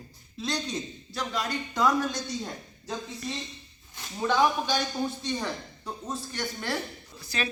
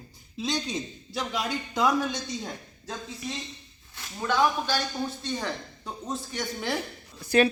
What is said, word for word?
लेकिन जब गाड़ी टर्न लेती है, जब किसी मुड़ाव पर गाड़ी पहुंचती है, तो उस केस में सेंटर